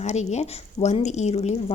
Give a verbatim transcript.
ಜಾರಿಗೆ ಒಂದು ಈರುಳ್ಳಿ